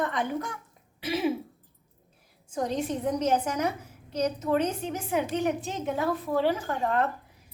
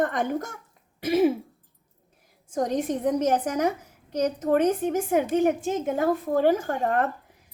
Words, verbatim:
आलू का sorry season भी ऐसा है ना कि थोड़ी सी भी सर्दी लग जाए गला फ़ौरन ख़राब